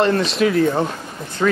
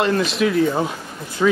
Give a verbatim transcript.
In the studio at three